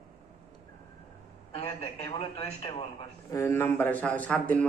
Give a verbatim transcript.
নাম্বারে সাত দিন